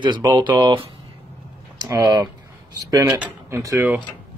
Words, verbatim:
this bolt off, uh, spin it into